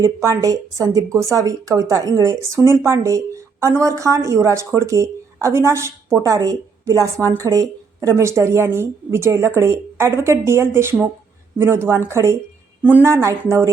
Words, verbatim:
Dilip Pande, Sandeep Gosavi, Kavita Ingale, Sunil Pande, Anwar Khan, Yuvraj Khodke, Avinash पोटारे, Vilas Wankhede, Ramesh Daryani, Vijay Lakde, advocate D L Deshmukh, Vinod Wankhede, Munna Naik Navare,